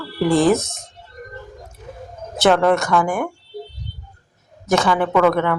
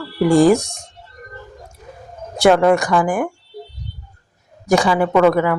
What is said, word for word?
please চলো এখানে যেখানে প্রোগ্রাম